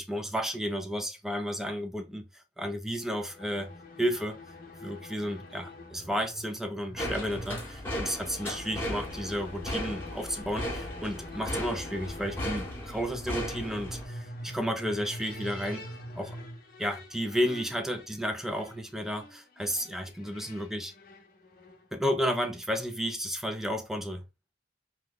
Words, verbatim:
ich morgens waschen gehen oder so was. Ich war immer sehr angebunden angewiesen auf, äh, Hilfe. Wirklich wie so 'n ja, es war ich zu dem Zeitpunkt noch 'n Schwerbehinderter und es hat ziemlich schwierig gemacht, diese Routinen aufzubauen und macht's immer noch schwierig, weil ich bin raus aus den Routinen und ich komme aktuell sehr schwierig wieder rein. Auch, ja, die wenigen, die ich hatte, die sind aktuell auch nicht mehr da. Heißt, ja, ich bin so 'n bisschen wirklich mit Not an der Wand. Ich weiß nicht, wie ich das quasi wieder aufbauen soll.